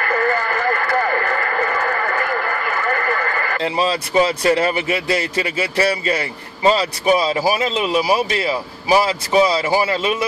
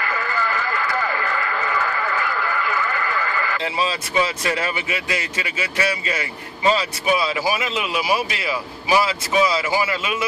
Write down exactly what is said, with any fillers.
And Mod Squad said, have a good day to the Good Time Gang. Mod Squad, Honolulu, Mobile. Mod Squad, Honolulu.